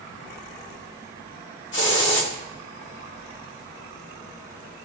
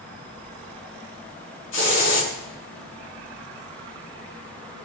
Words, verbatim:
(no speech)